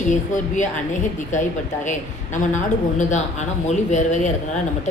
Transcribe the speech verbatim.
एक और भी अनेक दिखाई पड़ता है. நம்ம நாடு ஒன்று தான், ஆனால் மொழி வேறு வேறையாக இருக்கனால நம்மகிட்ட